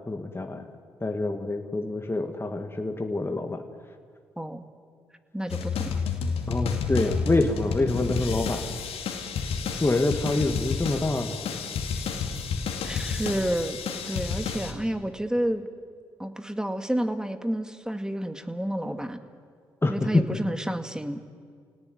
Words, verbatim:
不怎么加班，但是我那个合租的舍友他好像是个中国的老板。哦，那就不同了。哦，对，为什么为什么都是老板？做人的差异怎么就这么大呢？是，对，而且，哎呀，我觉得，我不知道，我现在老板也不能算是一个很成功的老板，因为他也不是很上心。